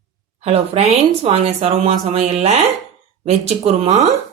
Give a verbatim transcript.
hello friends, வாங்க சரோமா சமையலில் veg kurma